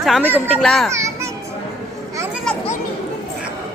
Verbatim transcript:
சாமி கும்பிட்டீங்களா?